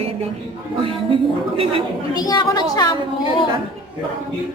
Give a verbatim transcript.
Hindi nga ako nag-shampoo.